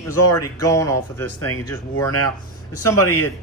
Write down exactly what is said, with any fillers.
It was already gone off of this thing. It just worn out. If somebody had